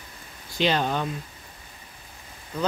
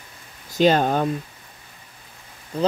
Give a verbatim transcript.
So yeah, um,